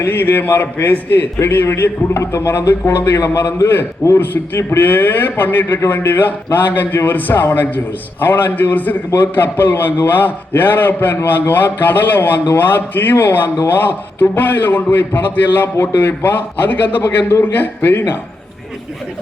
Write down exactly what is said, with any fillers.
இதே மாதிரி பேசி வெடிய வெடிய குடும்பத்தை மறந்து குழந்தைகளை மறந்து ஊர் சுத்தி இப்படியே பண்ணிட்டு இருக்க வேண்டியதான். நாங்க அஞ்சு வருஷம் அவன் அஞ்சு வருஷம் அவன் அஞ்சு வருஷம் இருக்கும் போது கப்பல் வாங்குவான், ஏரோப்ளேன் வாங்குவான், கடலை வாங்குவான், தீவை வாங்குவான், துபாயில கொண்டு போய் பணத்தை எல்லாம் போட்டு வைப்பான். அதுக்கு அந்த பக்கம் எந்த ஊருங்க பெயினா